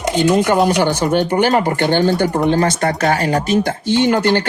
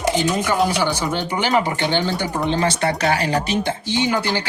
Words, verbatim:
y nunca vamos a resolver el problema porque realmente el problema está acá en la tinta y no tiene que